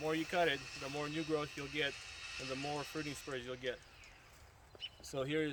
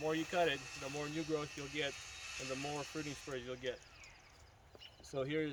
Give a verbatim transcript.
The more you cut it, the more new growth you'll get and the more fruiting spurs you'll get. So here's